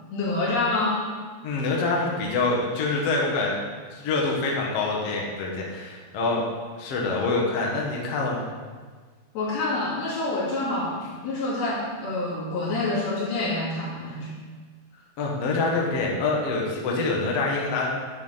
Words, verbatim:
哪吒吗？嗯，哪吒是比较就是在我感热度非常高的电影，最近。然后是的，我有看，那您看了吗？我看了，那时候我正好那时候在呃国内的时候去电影院看的，还是嗯，哪吒这部电影，呃，有我记得有哪吒一和三。